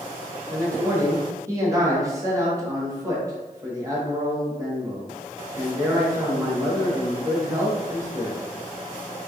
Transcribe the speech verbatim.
The next morning, he and I set out on foot for the Admiral Benbow, and there I found my mother in good health and spirits.